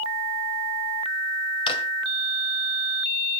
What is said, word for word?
(no speech)